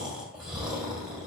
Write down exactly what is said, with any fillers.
(no speech)